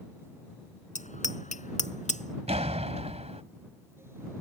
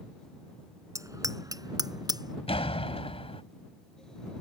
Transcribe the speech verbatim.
(no speech)